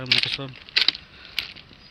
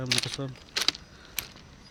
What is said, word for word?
Mutasam.